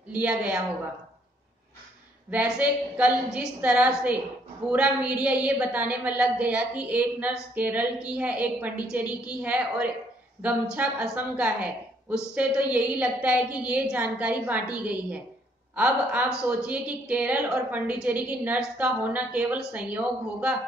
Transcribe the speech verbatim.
लिया गया होगा। वैसे कल जिस तरह से पूरा मीडिया ये बताने में लग गया कि एक नर्स केरल की है, एक पांडिचेरी की है और गमछा असम का है, उससे तो यही लगता है कि ये जानकारी बांटी गई है। अब आप सोचिए कि केरल और पांडिचेरी की नर्स का होना केवल संयोग होगा